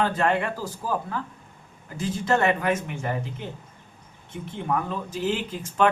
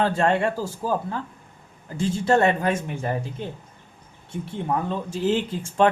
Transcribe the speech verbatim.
जाएगा तो उसको अपना डिजिटल एडवाइस मिल जाए, ठीक है। क्योंकि मान लो जो एक एक्सपर्ट